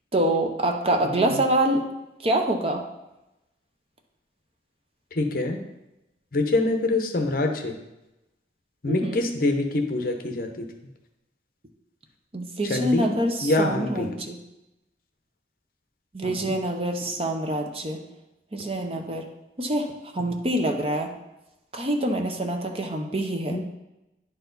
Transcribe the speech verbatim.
तो आपका अगला सवाल क्या होगा? ठीक है। विजयनगर साम्राज्य में हम्म, किस देवी की पूजा की जाती थी? चंडी विजयनगर या हम्पी? साम्राज्य। हाँ हाँ। विजयनगर साम्राज्य। विजयनगर। मुझे हम्पी लग रहा है। कहीं तो मैंने सुना था कि हम्पी ही है।